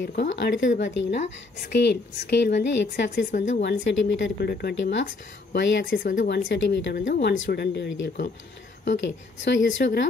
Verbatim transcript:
இருக்கும். அடுத்தது பார்த்தீங்கன்னா ஸ்கேல் ஸ்கேல் வந்து எக்ஸ் ஆக்சிஸ் வந்து one centimetre equal to twenty marks, Y axis வந்து ஒன் சென்டிமீட்டர் வந்து ஒன் ஸ்டூடெண்ட் எழுதியிருக்கோம். Okay, so histogram